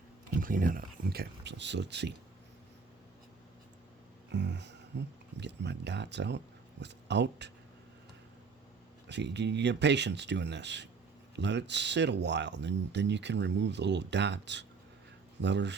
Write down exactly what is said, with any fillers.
and clean that up. Okay, so, so let's see. Mm-hmm. I'm getting my dots out without. See, you get patience doing this. Let it sit a while, then then you can remove the little dots. Letters